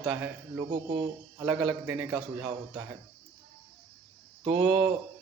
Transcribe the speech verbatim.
होता है, लोगों को अलग अलग देने का सुझाव होता है। तो